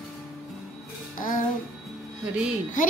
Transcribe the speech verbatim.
हरिण हरिण